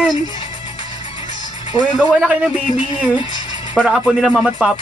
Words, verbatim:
Uy, gawa na kayo ng baby. Para apo nila mama at papa.